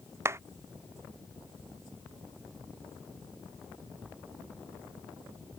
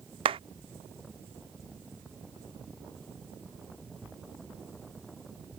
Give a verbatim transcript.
(no speech)